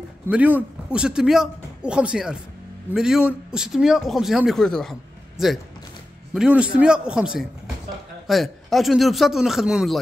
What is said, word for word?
مليون وستمائة وخمسين ألف، مليون وستمائة وخمسين هم الكويت تبعهم زين، مليون وستمائة وخمسين. ايه هاك شو نديروا بساط ونخدموا من اللايف.